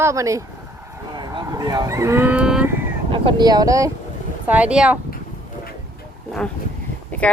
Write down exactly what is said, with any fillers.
ก็มานี่มาคนเดียวอืมมาคนเดียวเลยสายเดียวนะ